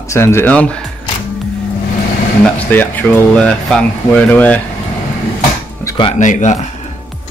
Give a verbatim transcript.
Turns it on, and that's the actual uh, fan whirred away. That's quite neat, that.